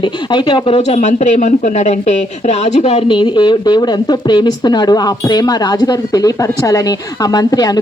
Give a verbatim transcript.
అయితే ఒకరోజు ఆ మంత్రి ఏమనుకున్నాడంటే, రాజుగారిని దేవుడు ఎంతో ప్రేమిస్తున్నాడు, ఆ ప్రేమ రాజుగారికి తెలియపరచాలని ఆ మంత్రి అను